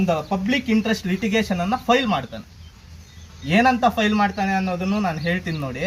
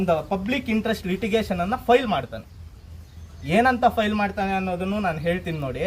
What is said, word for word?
ಒಂದು public interest litigation ಅನ್ನು file ಮಾಡ್ತಾನೆ. ಏನಂತ ಫೈಲ್ ಮಾಡ್ತಾನೆ ಅನ್ನೋದನ್ನು ನಾನು ಹೇಳ್ತೀನಿ ನೋಡಿ.